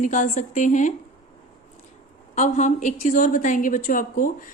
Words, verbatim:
निकाल सकते हैं। अब हम एक चीज और बताएंगे बच्चों आपको